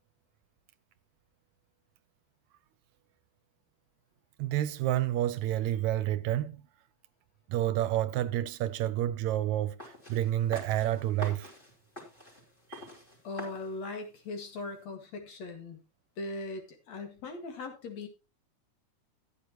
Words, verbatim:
This one was really well written, though the author did such a good job of bringing the era to life. Oh, I like historical fiction, but I find I have to be